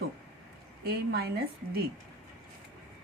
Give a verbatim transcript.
तो ए minus D